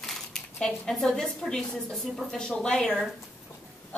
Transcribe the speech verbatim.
Okay, and so this produces a superficial layer